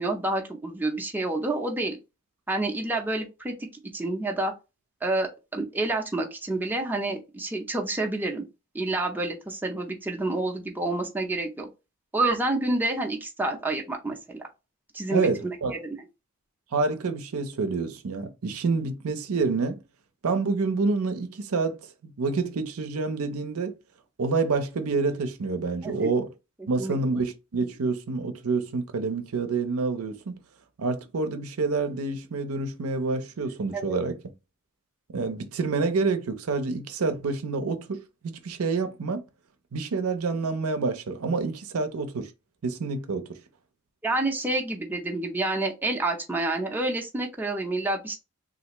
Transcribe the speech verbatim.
gitmiyor, daha çok uzuyor, bir şey oluyor. O değil. Yani illa böyle pratik için ya da e, el açmak için bile hani şey çalışabilirim. İlla böyle tasarımı bitirdim oldu gibi olmasına gerek yok. O yüzden günde hani iki saat ayırmak mesela. Çizim Evet, bitirmek bak yerine. harika bir şey söylüyorsun ya. İşin bitmesi yerine ben bugün bununla iki saat vakit geçireceğim dediğinde olay başka bir yere taşınıyor bence. Evet. O masanın Kesinlikle. başına geçiyorsun, oturuyorsun, kalemi kağıdı eline alıyorsun. Artık orada bir şeyler değişmeye, dönüşmeye başlıyor sonuç Evet. olarak. E, bitirmene gerek yok. Sadece iki saat başında otur. Hiçbir şey yapma. Bir şeyler canlanmaya başlar. Ama iki saat otur. Kesinlikle otur. Yani şey gibi dediğim gibi yani el açma yani öylesine kralıyım illa bir